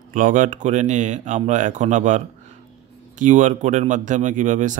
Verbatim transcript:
log out করে নিয়ে আমরা এখন আবার কিউআর কোডের মাধ্যমে কিভাবে